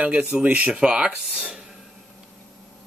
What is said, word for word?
Now gets Alicia Fox.